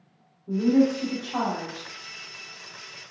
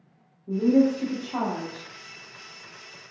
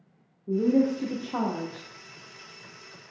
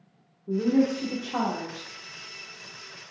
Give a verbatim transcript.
Leaders to be charged.